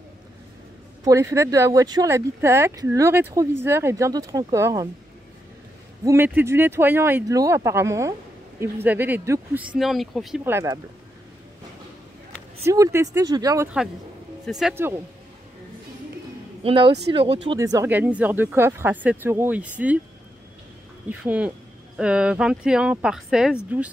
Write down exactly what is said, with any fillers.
Pour les fenêtres de la voiture, l'habitacle, le rétroviseur et bien d'autres encore. Vous mettez du nettoyant et de l'eau apparemment. Et vous avez les deux coussinets en microfibre lavables. Si vous le testez, je veux bien votre avis. C'est sept euros. On a aussi le retour des organiseurs de coffres à sept euros ici. Ils font euh, vingt et un par seize, douze